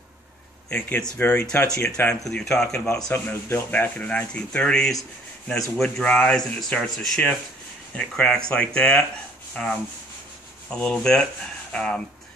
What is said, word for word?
It gets very touchy at times because you're talking about something that was built back in the nineteen thirties, and as the wood dries and it starts to shift and it cracks like that um, a little bit. Um,